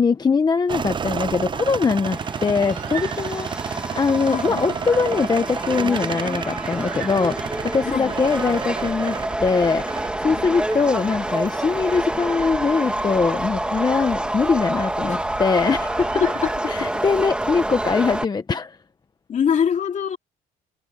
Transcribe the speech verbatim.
に気にならなかったんだけど、コロナになってふたりともあの、まあ、夫がね在宅にはならなかったんだけど、私だけ在宅になって、そうするとなんか一緒にいる時間が増えると、もうこれは無理だなと思ってで、ね、猫飼い始めた。なるほど。